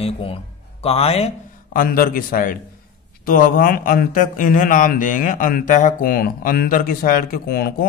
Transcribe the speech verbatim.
कोण कहाँ है, अंदर की साइड। तो अब हम अंत इन्हें नाम देंगे अंतः कोण, अंदर की साइड के कोण को